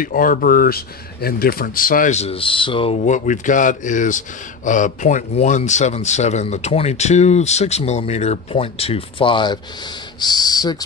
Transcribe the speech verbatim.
arbors and different sizes. So what we've got is uh, point one seven seven, the twenty-two, six millimeter, point two five, six